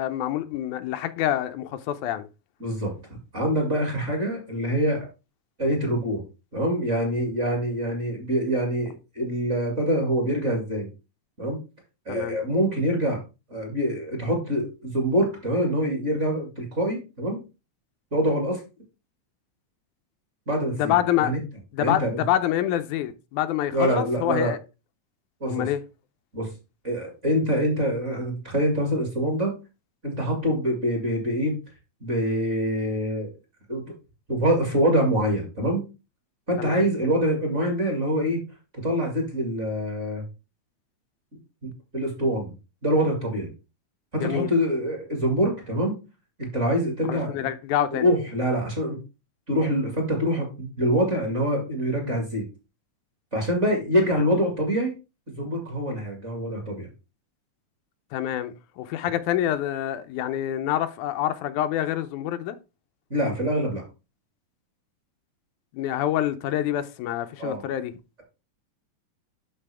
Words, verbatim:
معمول م لحاجة مخصصة يعني. بالضبط. عندك بقى آخر حاجة اللي هي آية الركوع، تمام؟ يعني يعني يعني ب يعني ال بتاع ده هو بيرجع إزاي، تمام؟ تمام. آآ ممكن يرجع آآ ب تحط زومبورك تمام، إن هو يرجع تلقائي تمام، وضعه الأصلي بعد ما ده تسيبه، بعد يعني ما أنت ده يعني بعد ده أنت بعد ما يملى الزيت، بعد ما لا، لا، يخلّص لا، هو لا، لأ، هي بُص، أُمّال بُص، إيه؟ بُص، آآ أنت أنت تخيّل أنت مثلًا الصمام ده أنت حاطّه ب ب ب بإيه، ب في و في وضع معيّن تمام، فأنت تمام. عايز الوضع المعيّن ده اللي هو إيه، تطلّع زيت لل للأسطوانة، ده الوضع الطبيعي. فأنت تحط جميل. الزنبرك تمام، أنت لو عايز ترجع علشان نرجّعه تاني. تروح لا، لأ، عشان تروح ل فأنت تروح للوضع اللي هو إنه يرجّع الزيت، فعشان بقى يرجع لوضعه الطبيعي، الزنبرك هو اللي هيرجّعه لوضعه الطبيعي. تمام. وفي حاجة تانية د يعني نعرف أ أعرف أرجّعه بيها غير الزنبرك ده؟ لأ، في الأغلب لأ. إن هو الطريقة دي بس، ما فيش إلا آه. الطريقة دي.